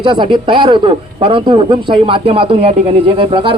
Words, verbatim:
त्याच्यासाठी तयार होतो, परंतु हुकुमशाही माध्यमातून या ठिकाणी जे काही प्रकार